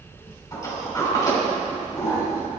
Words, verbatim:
(no speech)